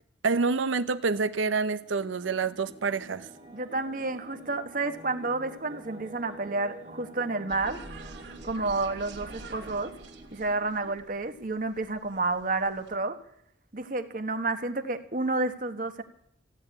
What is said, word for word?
En un momento pensé que eran estos, los de las dos parejas. Yo también, justo, ¿sabes cuándo? ¿Ves cuando se empiezan a pelear justo en el mar? Como los dos esposos y se agarran a golpes y uno empieza como a ahogar al otro. Dije que no más, siento que uno de estos dos se